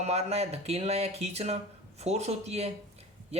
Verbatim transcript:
मारना है, धकेलना है, खींचना, फोर्स होती है,